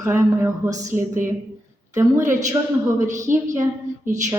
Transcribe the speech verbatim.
Шукаємо його сліди, де моря чорного верхів'я і